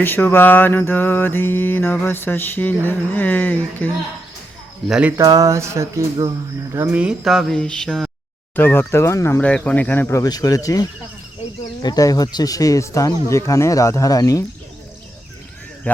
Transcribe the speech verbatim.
शुभानुदधीनवशशिलेके ललिता सखी गण रमिता बेशा। তো ভক্তগণ, আমরা এখন এখানে প্রবেশ করেছি। এটাই হচ্ছে সেই স্থান যেখানে রাধা রানী